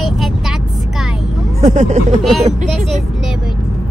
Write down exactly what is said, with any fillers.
And that's Sky. And this is Liberty.